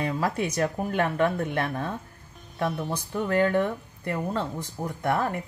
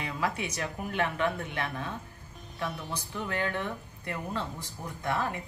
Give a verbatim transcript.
मातयेच्या कुंडल्यान रांदिल्ल्यान तांदूळ मस्त वेळ ते उण उरता आनी